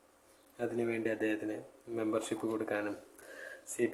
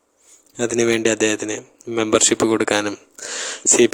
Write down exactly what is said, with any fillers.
അതിനുവേണ്ടി അദ്ദേഹത്തിന് മെമ്പർഷിപ്പ് കൊടുക്കാനും സി